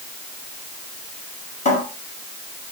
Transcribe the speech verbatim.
(no speech)